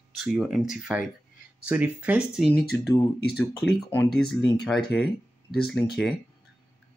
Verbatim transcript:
to your M T five. So the first thing you need to do is to click on this link right here, this link here.